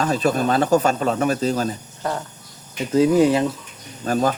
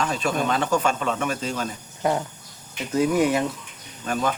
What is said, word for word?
ให้โชคให้มาน้ำก็ฟันตลอดน้ำไปตื้อก่อนเนี่ยไปตื้อมีอย่างนั้นวะ